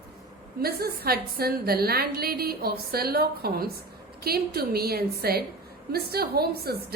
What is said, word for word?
Missus Hudson, the landlady of Sherlock Holmes, came to me and said, "Mister Holmes is dead."